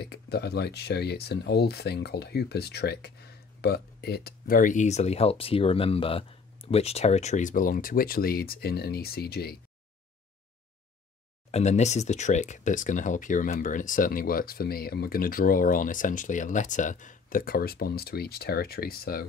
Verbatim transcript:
that I'd like to show you. It's an old thing called Hooper's trick, but it very easily helps you remember which territories belong to which leads in an E C G. And then this is the trick that's going to help you remember, and it certainly works for me. And we're going to draw on essentially a letter that corresponds to each territory. So